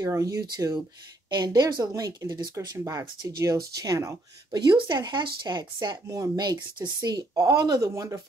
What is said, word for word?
here on YouTube. And there's a link in the description box to Jill's channel. But use that hashtag Satmore Makes to see all of the wonderful